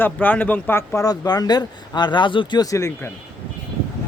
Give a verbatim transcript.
Brand এবং পাক পারদ ব্র্যান্ডের আর রাজকীয় সিলিং ফ্যান।